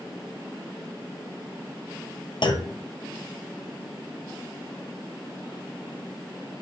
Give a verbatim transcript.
(no speech)